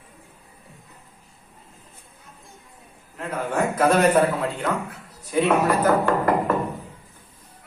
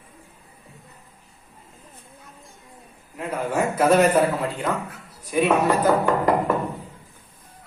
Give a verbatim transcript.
என்னடா கதவை திறக்க மாட்டேங்கிறான். சரி நம்மளே திறப்போம்.